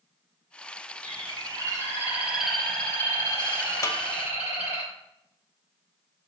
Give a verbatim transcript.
(no speech)